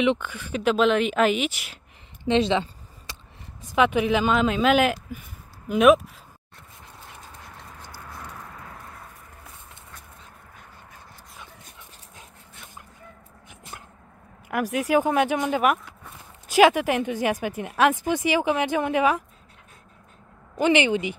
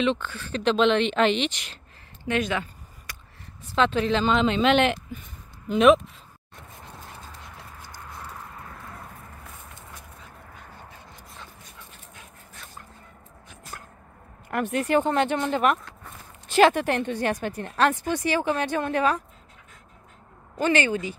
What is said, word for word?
Luc de bălării aici. Deci da, sfaturile mamei mele, nope. Am zis eu că mergem undeva? Ce atâta entuziasm pe tine? Am spus eu că mergem undeva? Unde-i Udi?